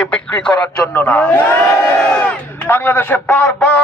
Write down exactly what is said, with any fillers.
বিক্রি করার জন্য না। বাংলাদেশে বারবার